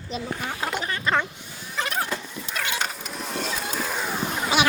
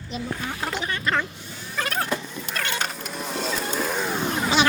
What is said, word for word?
เย็นนะคะปกตินะคะครับผม